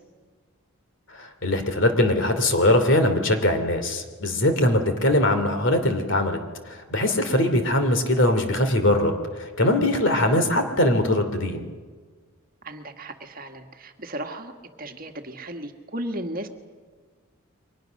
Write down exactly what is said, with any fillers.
الاحتفالات بالنجاحات الصغيرة فعلا بتشجع الناس بالذات لما بنتكلم عن المحاولات اللي اتعملت. بحس الفريق بيتحمس كده ومش بيخاف يجرب، كمان بيخلق حماس حتى للمترددين. عندك حق فعلا. بصراحة التشجيع ده بيخلي كل الناس